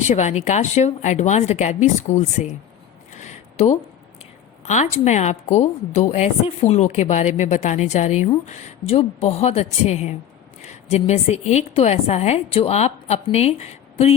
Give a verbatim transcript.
Shivani Kashyap advanced academy school से। तो आज मैं आपको दो ऐसे फूलों के बारे में बताने जा रही हूँ जो बहुत अच्छे हैं, जिनमें से एक तो ऐसा है जो आप अपने